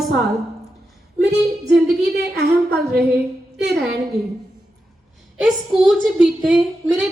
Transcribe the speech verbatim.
ਸਾਲ ਮੇਰੀ ਜ਼ਿੰਦਗੀ ਦੇ ਅਹਿਮ ਪਲ ਰਹੇ ਤੇ ਰਹਿਣਗੇ। ਇਸ ਸਕੂਲ 'ਚ ਬੀਤੇ ਮੇਰੇ